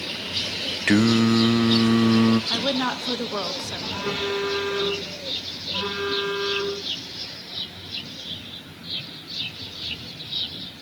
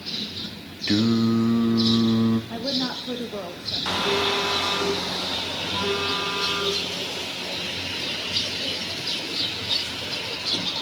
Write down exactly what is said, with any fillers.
Do. I would not for the world, sir.